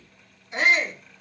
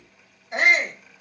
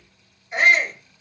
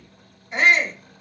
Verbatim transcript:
Hey